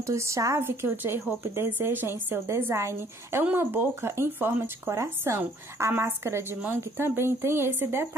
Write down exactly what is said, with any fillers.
pontos-chave que o J-Hope deseja em seu design é uma boca em forma de coração. A máscara de mangue também tem esse detalhe.